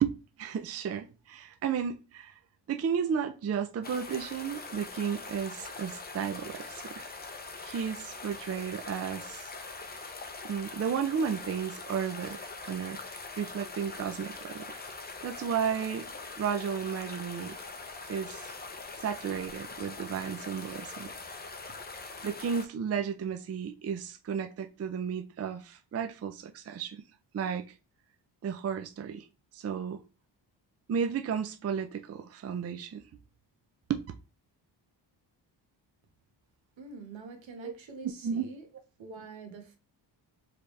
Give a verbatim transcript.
Sure. I mean, the king is not just a politician, the king is a stabilizer. He's portrayed as mm, the one who maintains order on Earth, reflecting cosmic order. That's why Rajal imagery is saturated with divine symbolism. The king's legitimacy is connected to the myth of rightful succession, like the horror story. So myth becomes political foundation. Mm, now I can actually see why the f-